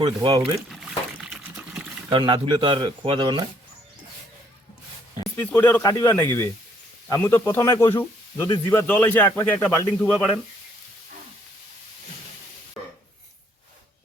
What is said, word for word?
করে ধোয়া হবে, কারণ না ধুলে তো আর খোয়া যাবে না। পিস করে আর কাটিবা নাকিবে, আমি তো প্রথমে কৈছো যদি জিবার জল আইসে এক পাখি একটা বাল্টিং থুবা পারেন।